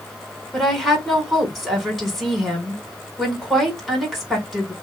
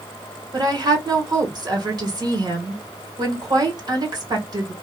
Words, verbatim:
but I had no hopes ever to see him, when quite unexpectedly